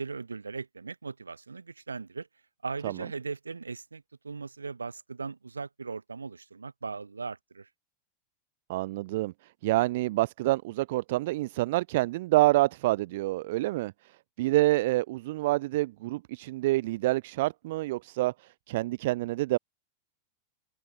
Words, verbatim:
ödüller eklemek motivasyonu güçlendirir. Ayrıca Tamam. hedeflerin esnek tutulması ve baskıdan uzak bir ortam oluşturmak bağlılığı arttırır. Anladım. Yani, baskıdan uzak ortamda insanlar kendini daha rahat ifade ediyor, öyle mi? Bir de, eee, uzun vadede grup içinde liderlik şart mı yoksa kendi kendine de